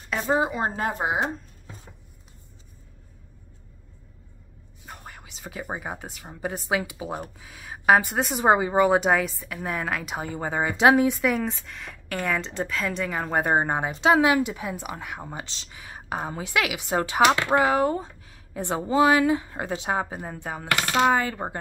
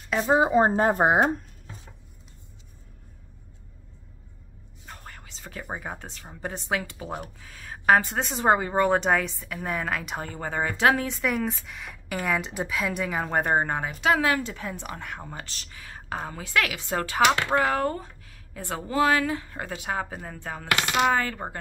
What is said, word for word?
Ever or Never. Oh, I always forget where I got this from, but it's linked below. Um, so this is where we roll a dice, and then I tell you whether I've done these things, and depending on whether or not I've done them, depends on how much um, we save. So top row is a one, or the top, and then down the side, we're going